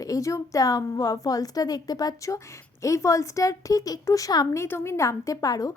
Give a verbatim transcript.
এই যে ফলসটা দেখতে পাচ্ছ, এই ফলসটার ঠিক একটু সামনেই তুমি নামতে পারো।